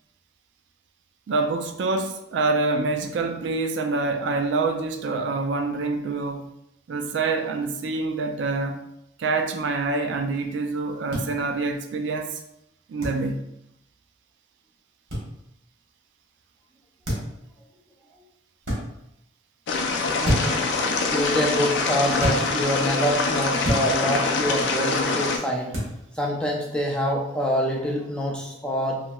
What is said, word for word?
The bookstores are a magical place, and I, I love just uh, uh, wandering to the side and seeing that uh, catch my eye, and it is a scenario experience in the way. You can book uh, but you will never know uh, what you are going to find. Sometimes they have uh, little notes or